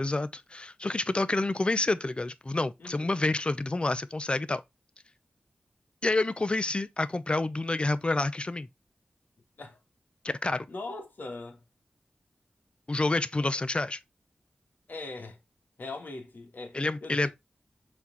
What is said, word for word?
Exato. Só que, tipo, eu tava querendo me convencer, tá ligado? Tipo, não, você uma vez na sua vida, vamos lá, você consegue e tal. E aí eu me convenci a comprar o Duna Guerra por Arrakis pra mim. Que é caro. Nossa! O jogo é, tipo, novecentos reais. É, realmente. É. Ele, é, ele é